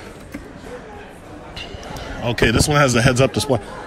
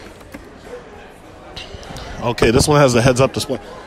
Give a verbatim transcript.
Okay, this one has the heads-up display.